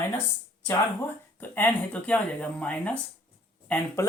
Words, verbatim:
minus चार हुआ, तो n है तो क्या हो जाएगा माइनस एन प्लस